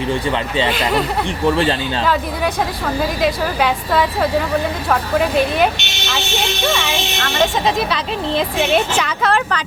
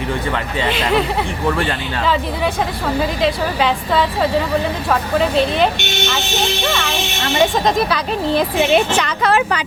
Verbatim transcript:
রয়েছে বাড়িতে একা, এখন কি করবে জানি না। না দিদুনের সাথে সুন্দরীতে এসবে ব্যস্ত আছে, ওই জন্য বললেন যে ঝট করে বেরিয়ে আসি একটু। আর আমাদের সাথে আজকে কাকে নিয়ে এসেছে চা খাওয়ার পার্টি